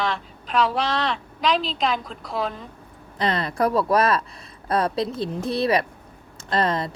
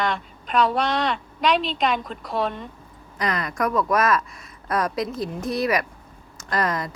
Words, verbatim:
เพราะว่าได้มีการขุดค้นอ่าเขาบอกว่าเอ่อเป็นหินที่แบบเอ่อ